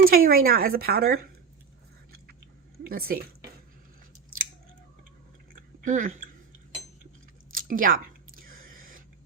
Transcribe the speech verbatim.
I'm telling you right now, as a powder, let's see. Mm. Yeah.